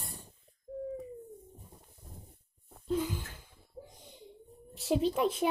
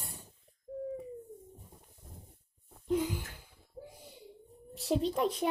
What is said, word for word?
Przywitaj się.